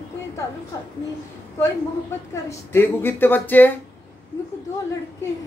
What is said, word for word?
कोई ताल्लुकात नहीं, कोई मोहब्बत का रिश्ता। तेरे को कितने बच्चे? मेरे को दो लड़के हैं।